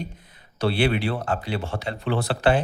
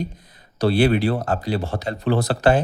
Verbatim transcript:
तो ये वीडियो आपके लिए बहुत हेल्पफुल हो सकता है।